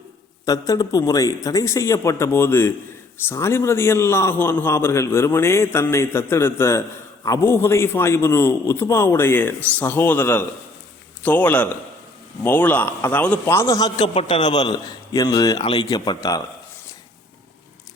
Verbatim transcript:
தத்தெடுப்பு முறை தடை செய்யப்பட்ட போது சாலிம் ரலியல்லாஹு அன்ஹு அவர்கள் வெறுமனே தன்னை தத்தெடுத்த அபூ ஹுதைஃபா இப்னு உத்பாவுடைய சகோதரர், தோழர், மௌலா, அதாவது பாதுகாக்கப்பட்ட நபர் என்று அழைக்கப்பட்டார்.